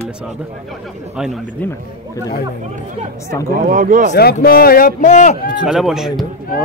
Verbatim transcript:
Sağda. Aynı on bir değil mi? Aynen. Stanko mu? Yapma yapma. Kale boş.